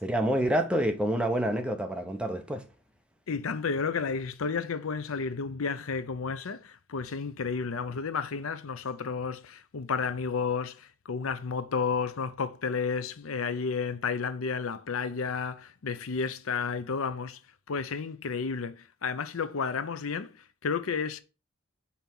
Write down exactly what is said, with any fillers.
Sería muy grato y como una buena anécdota para contar después. Y tanto, yo creo que las historias que pueden salir de un viaje como ese puede ser increíble. Vamos, tú te imaginas nosotros, un par de amigos con unas motos, unos cócteles eh, allí en Tailandia, en la playa, de fiesta y todo, vamos, puede ser increíble. Además, si lo cuadramos bien, creo que es